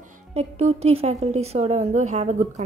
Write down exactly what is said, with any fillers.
like two three faculties oda vandu have a good